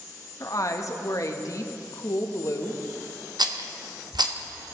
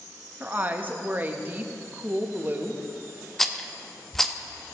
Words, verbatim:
Her eyes were a deep, cool blue.